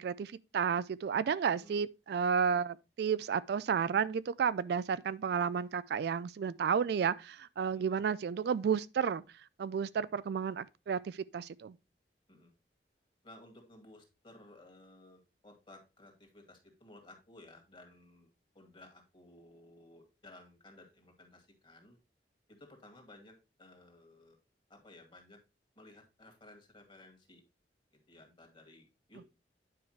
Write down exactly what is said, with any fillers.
kreativitas gitu. Ada nggak sih, eee, tips atau saran gitu Kak, berdasarkan pengalaman Kakak yang sembilan tahun nih ya, eee, gimana sih untuk nge-booster nge-booster perkembangan ak kreativitas itu? Mhm. Nah, untuk nge-booster, eee, otak kreativitas itu menurut aku ya, dan udah aku jalankan dan implementasikan, itu pertama banyak, eee, apa ya, banyak melihat referensi-referensi gitu ya, entah dari Yut